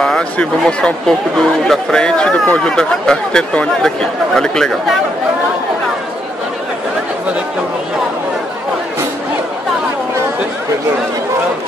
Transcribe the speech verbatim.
E vou mostrar um pouco do, da frente do conjunto arquitetônico daqui. Olha que legal.